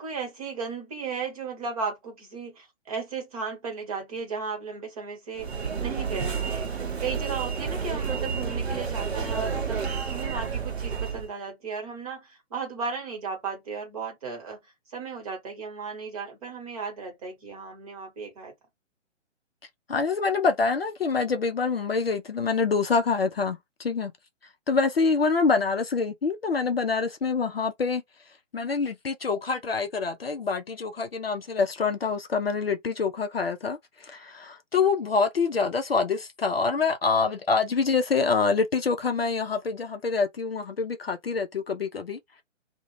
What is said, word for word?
कोई ऐसी गंध भी है जो मतलब आपको किसी ऐसे स्थान पर ले जाती है जहाँ आप लंबे समय से नहीं गए हैं? कई जगह होती है ना कि हम मतलब घूमने के लिए जाते हैं और मतलब हमें वहाँ की कुछ चीज़ पसंद आ जाती है और हम ना वहाँ दोबारा नहीं जा पाते और बहुत अ, समय हो जाता है कि हम वहाँ नहीं जा पर हमें याद रहता है कि हाँ, हमने वहाँ पे ये खाया था। हाँ, जैसे मैंने बताया ना कि मैं जब एक बार मुंबई गई थी तो मैंने डोसा खाया था, ठीक है? तो वैसे ही एक बार मैं बनारस गई थी, तो मैंने बनारस में वहाँ पे मैंने लिट्टी चोखा ट्राई करा था, एक बाटी चोखा के नाम से रेस्टोरेंट था उसका, मैंने लिट्टी चोखा खाया था। तो वो बहुत ही ज़्यादा स्वादिष्ट था और मैं आज आज भी जैसे अ, लिट्टी चोखा मैं यहाँ पे जहाँ पे रहती हूँ, वहाँ पे भी खाती रहती हूँ कभी-कभी।